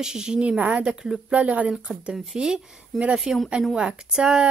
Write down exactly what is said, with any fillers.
باش يجيني مع داك لو بلا اللي غادي نقدم فيه. مي راه فيهم انواع كثار